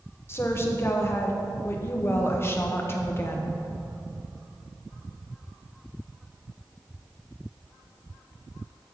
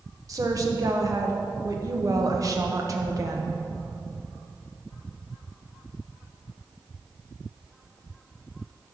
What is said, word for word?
Sir, said Galahad, wit you well I shall not turn again.